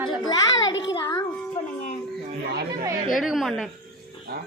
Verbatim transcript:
அடிக்கிறான் எடுக்க மாட்டேன்.